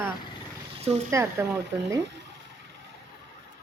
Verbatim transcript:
చూస్తే అర్థమవుతుంది.